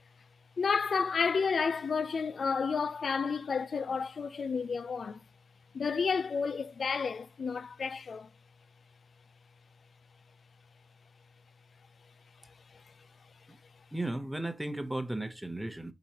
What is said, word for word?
not some idealized version uh, your family culture or social media wants. The real goal is balance, not pressure. You know, when I think about the next generation,